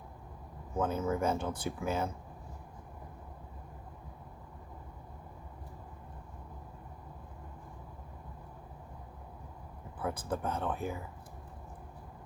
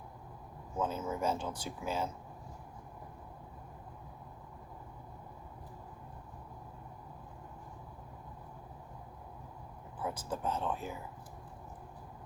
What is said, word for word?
wanting revenge on Superman. Parts of the battle here.